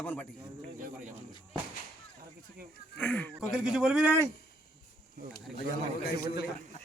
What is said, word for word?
কোকিল কিছু বলবি রে?